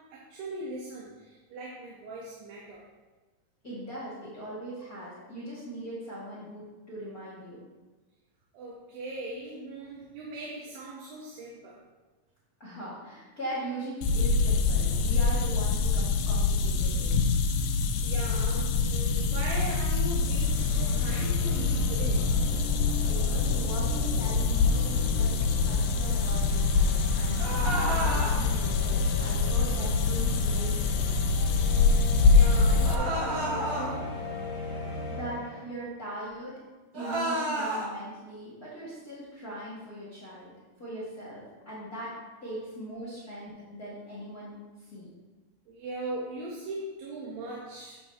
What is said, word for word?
actually listen like my voice mattered. It does, it always has. You just needed someone who to remind you. Okay, hmm, you make it sound so simple. Aha. Care usually is simple. We are the ones who com- complicated it. Yeah, mm, why are you being so kind to me today? Because you want to tell me so much concern about yourself, and I want to believe in yourself. I've heard that truly beautiful. Yeah, That you're tired emotionally, mentally, but you're still trying for your child, for yourself, and that takes more strength than anyone see. you, you see too much.